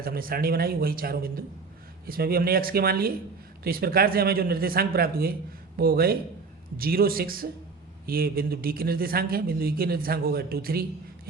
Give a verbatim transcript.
हमने सारणी बनाई वही चारों बिंदु, इसमें भी हमने एक्स के मान लिए। तो इस प्रकार से हमें जो निर्देशांक प्राप्त हुए वो हो गए जीरो सिक्स, ये बिंदु डी के निर्देशांक हैं, बिंदु ई के निर्देशांक हो गए टू थ्री,